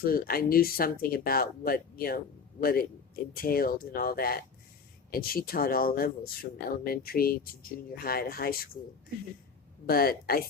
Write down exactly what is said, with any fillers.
clue. I knew something about what, you know, what it entailed and all that. And she taught all levels from elementary to junior high to high school. Mm-hmm. But I